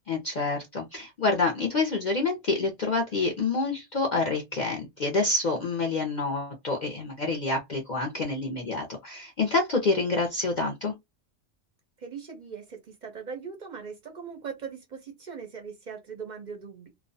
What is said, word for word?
Eh certo. Guarda, i tuoi suggerimenti li ho trovati molto arricchenti, adesso me li annoto e magari li applico anche nell'immediato. Intanto ti ringrazio tanto. Felice di esserti stata d'aiuto, ma resto comunque a tua disposizione se avessi altre domande o dubbi.